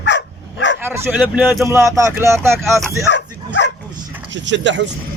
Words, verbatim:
حرشوا على بنادم لاطاك لاطاك اسي اسي كوشي كوشي شد شد حوش